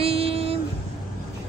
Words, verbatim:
(no speech)